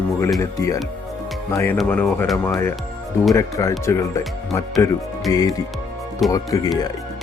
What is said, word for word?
മുകളിലെത്തിയാൽ നയനമനോഹരമായ ദൂരക്കാഴ്ചകളുടെ മറ്റൊരു വേദി തുറക്കുകയായി.